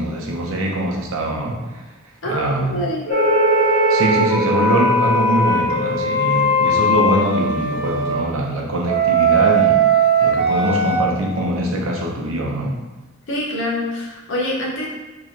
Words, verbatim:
Lo decimos eco, más estado. Ah, vale. Sí, sí, sí, se volvió algo, algo muy bonito, Nancy. Y eso es lo bueno de los videojuegos, ¿no? La, la conectividad y lo que podemos compartir, como en este caso tú y yo, ¿no? Sí, claro. Oye, antes